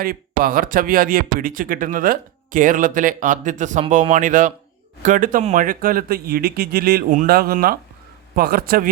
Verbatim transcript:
പകർച്ചവ്യാധിയെ പിടിച്ചു കെട്ടുന്നത് കേരളത്തിലെ ആദ്യത്തെ സംഭവമാണിത്. കടുത്ത മഴക്കാലത്ത് ഇടുക്കി ജില്ലയിൽ ഉണ്ടാകുന്ന പകർച്ചവ്യാധി